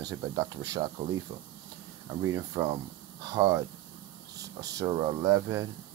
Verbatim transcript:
by Doctor Rashad Khalifa. I'm reading from Hud, Surah eleven,